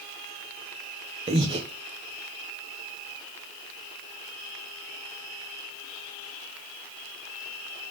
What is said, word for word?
Ay.